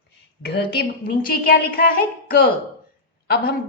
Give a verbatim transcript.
घ के नीचे क्या लिखा है? क। अब हम